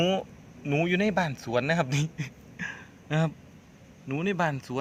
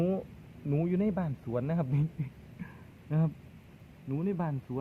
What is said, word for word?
หนูหนูอยู่ในบ้านสวนนะครับนี่นะครับหนูในบ้านสวน